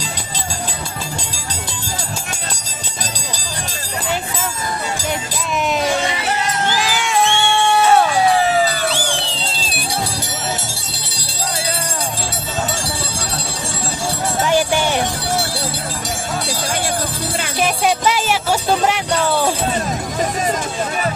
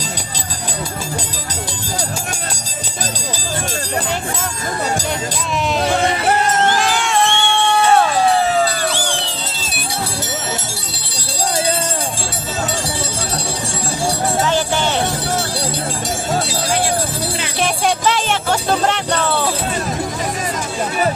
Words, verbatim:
Que se vaya acostumbrando.